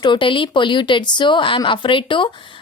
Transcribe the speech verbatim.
totally polluted, so I'm afraid to